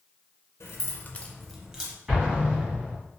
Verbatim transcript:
(no speech)